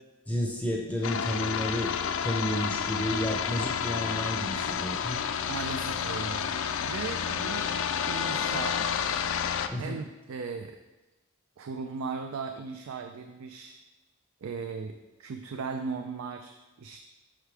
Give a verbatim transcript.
cinsiyetlerin tanımları konulmuş gibi yaklaşık bir anlar gibi hissediyorum. Maalesef öyle. Ve hem e, kurumlarda inşa edilmiş e, kültürel normlar, iş,